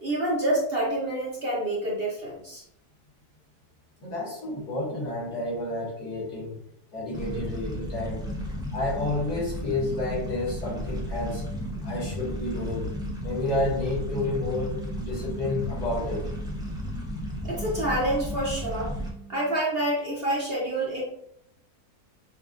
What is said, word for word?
Even just thirty minutes can make a difference. That's so important. I'm terrible at creating dedicated reading time. I always feels like there's something else I should be doing. Maybe I need to be more disciplined about it. It's a challenge for sure. I find that if I schedule it